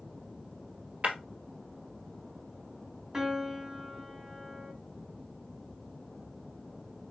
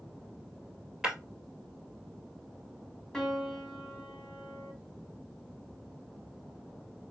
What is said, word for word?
(no speech)